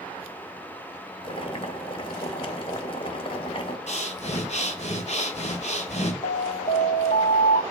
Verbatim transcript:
(no speech)